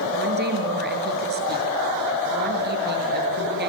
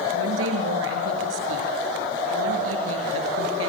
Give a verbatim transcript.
One day more and he could speak. One evening, after he